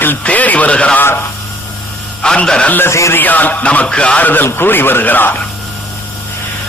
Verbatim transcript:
தேடி வருகிறார். அந்த நல்ல செய்தியால் நமக்கு ஆறுதல் கூறி வருகிறார்.